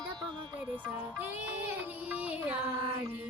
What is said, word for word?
दा प म ग रे सा हे रे आणि